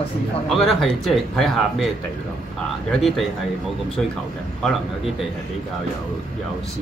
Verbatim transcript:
我覺得係即係睇下咩地咯，啊有啲地係冇咁需求嘅，可能有啲地係比較有有市